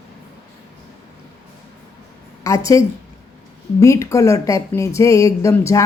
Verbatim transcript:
આ છે bit colour ટાઈપની છે, એકદમ જામ